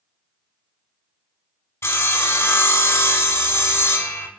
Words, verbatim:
(no speech)